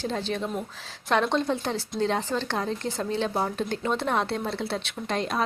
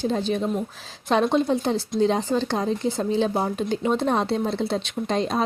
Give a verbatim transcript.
రాజయోగము సానుకూల ఫలితాలు ఇస్తుంది. రాశి వారికి ఆరోగ్య సమయంలో బాగుంటుంది. నూతన ఆదాయ మార్గాలు తెరుచుకుంటాయి.